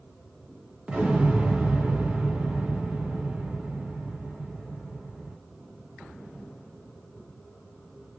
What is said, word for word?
(no speech)